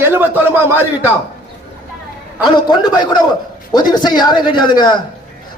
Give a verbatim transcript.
எலும்பத்தோலமா மாறிவிட்டான். அவனை கொண்டு போய் கூட உதவி செய்ய யாரும் கிடையாதுங்க.